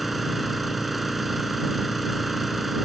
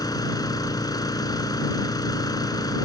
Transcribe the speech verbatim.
(no speech)